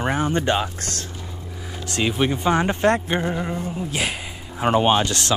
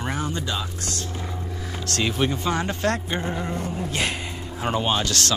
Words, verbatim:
around the docks. See if we can find a fat girl. Yeah. I don't know why I just sung.